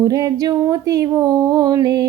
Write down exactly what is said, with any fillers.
జ్యోతి ఓలే